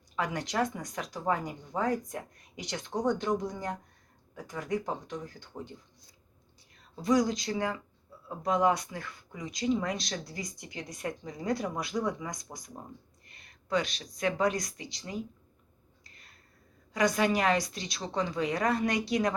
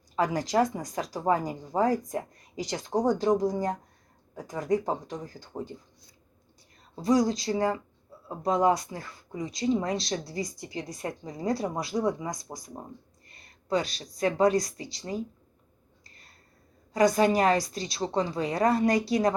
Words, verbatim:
Одночасно сортування відбувається і часткове дроблення твердих побутових відходів. Вилучення баластних включень менше двісті п'ятдесят міліметрів можливо двома способами. Перше – це балістичний. Розганяю стрічку конвеєра, на якій